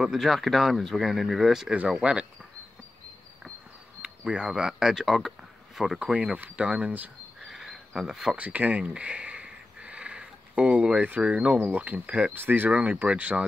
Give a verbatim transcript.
But the Jack of Diamonds we're going in reverse is a Webbit. We have an Edge Og for the Queen of Diamonds and the Foxy King. All the way through, normal looking pips. These are only bridge size.